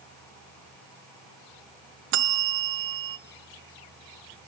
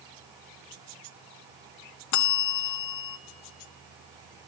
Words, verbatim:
(no speech)